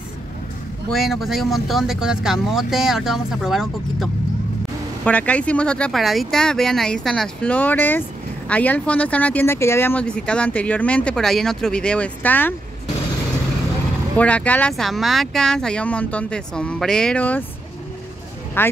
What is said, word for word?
Bueno, pues hay un montón de cosas, camote. Ahorita vamos a probar un poquito. Por acá hicimos otra paradita. Vean, ahí están las flores. Ahí al fondo está una tienda que ya habíamos visitado anteriormente. Por ahí en otro video está. Por acá las hamacas. Hay un montón de sombreros.